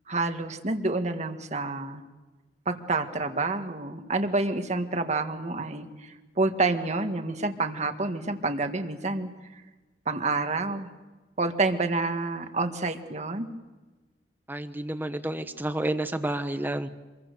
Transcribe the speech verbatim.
Halos nandoon na lang sa pagtatrabaho. Ano ba yung isang trabaho mo ay full-time yun, yung minsan panghapon, minsan panggabi, minsan pang-araw? Full-time ba na on-site yun? Ah, hindi naman itong extra ko, eh, nasa bahay lang.